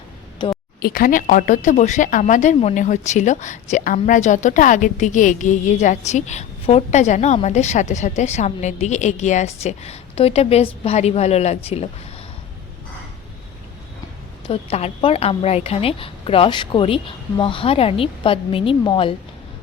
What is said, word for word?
তো এখানে অটোতে বসে আমাদের মনে হচ্ছিল যে আমরা যতটা আগের দিকে এগিয়ে এগিয়ে যাচ্ছি ফোর্টটা যেন আমাদের সাথে সাথে সামনের দিকে এগিয়ে আসছে। তো এটা বেশ ভারী ভালো লাগছিল। তো তারপর আমরা এখানে ক্রস করি মহারানী পদ্মিনী মল।